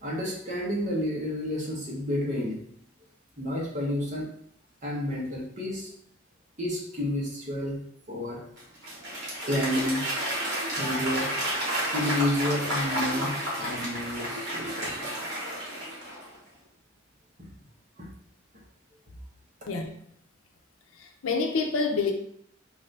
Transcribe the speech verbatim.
Understanding the li- relationship between noise pollution and mental peace is crucial for planning career, individual and harmonious society. Yeah. Many people believe